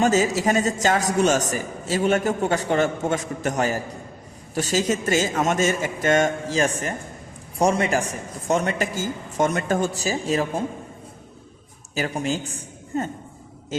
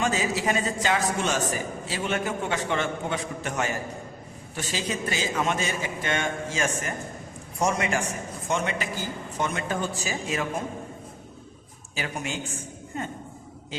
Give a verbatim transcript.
আমাদের এখানে যে চার্জগুলো আছে এগুলাকেও প্রকাশ করা প্রকাশ করতে হয় আর কি। তো সেই ক্ষেত্রে আমাদের একটা ই আছে, ফরম্যাট আছে। তো ফরম্যাটটা কি? ফরম্যাটটা হচ্ছে এরকম এরকম এক্স, হ্যাঁ